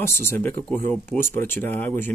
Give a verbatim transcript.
Nossa, Rebeca correu ao poço para tirar água.